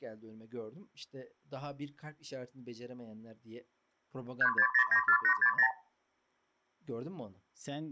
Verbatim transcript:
geldi önüme, gördüm. İşte daha bir kalp işaretini beceremeyenler diye propaganda yapmış A K P cemaat. Gördün mü onu? Sen